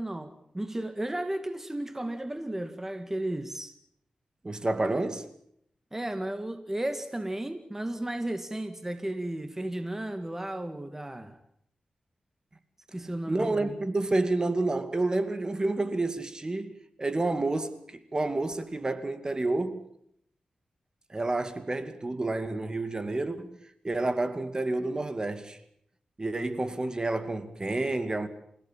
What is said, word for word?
Não, mentira. Eu já vi aqueles filmes de comédia brasileiro, fraga, aqueles. Os Trapalhões? É, mas o- esse também, mas os mais recentes, daquele Ferdinando lá, o da. Esqueci o nome Não dele. lembro do Ferdinando, não. Eu lembro de um filme que eu queria assistir, é de uma moça que, uma moça que vai pro interior, ela acha que perde tudo lá no Rio de Janeiro, e ela vai pro interior do Nordeste. E aí confundem ela com Kenga,